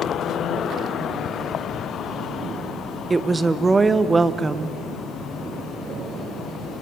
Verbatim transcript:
It was a royal welcome.